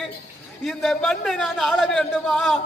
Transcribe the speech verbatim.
இந்த மண்ணை நான் ஆள வேண்டுமா?